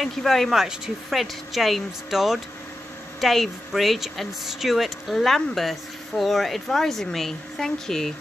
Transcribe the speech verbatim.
Thank you very much to Fred James Dodd, Dave Bridge and Stuart Lambeth for advising me. Thank you.